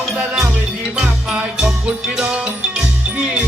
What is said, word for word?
ด้านหน้าเวทีมากมายขอบคุณพี่น้องที่